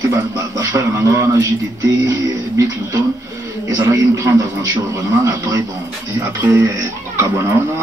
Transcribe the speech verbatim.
frère Nangana, J D T, Bill Clinton, et ça va une grande aventure vraiment. Après, bon, après Kabwana.